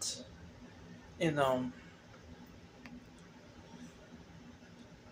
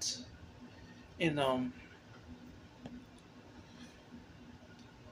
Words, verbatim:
And um